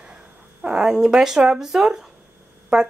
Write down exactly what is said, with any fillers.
Небольшой обзор.